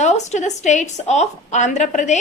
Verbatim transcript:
belongs to the states of Andhra Pradesh,